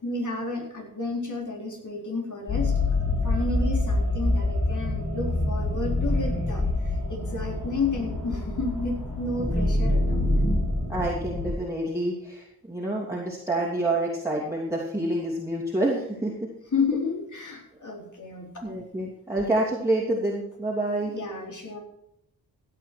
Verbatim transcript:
We have an adventure that is waiting for us. Finally, something that I can look forward to with uh, excitement and with no pressure at all. I can definitely, you know, understand your excitement. The feeling is mutual. Okay, okay. Okay. I'll catch up later then. Bye bye. Yeah, sure.